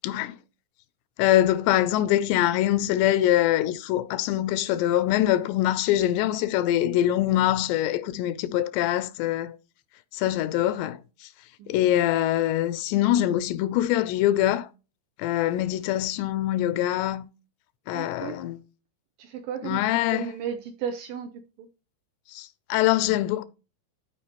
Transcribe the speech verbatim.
Ouais. Euh, donc par exemple, dès qu'il y a un rayon de soleil, euh, il faut absolument que je sois dehors. Même euh, pour marcher, j'aime bien aussi faire des, des longues marches, euh, écouter mes petits podcasts. euh, ça, j'adore. Et euh, sinon, j'aime aussi beaucoup faire du yoga, euh, méditation, yoga. D'accord. Euh, Tu fais quoi comme type de ouais. méditation du coup? Alors j'aime beaucoup.